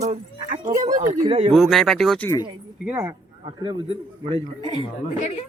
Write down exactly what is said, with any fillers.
ବୋଉ କାଇଁ ପାଟି କରୁଛି କି?